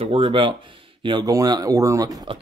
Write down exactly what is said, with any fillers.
to worry about, you know, going out and ordering a, a